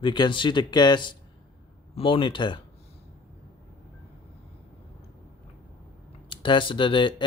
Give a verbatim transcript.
we can see the gas monitor. Test the